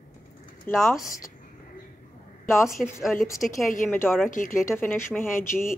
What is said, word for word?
last last lip, lipstick है, ये मेडोरा की ग्लिटर फिनिश में है, जी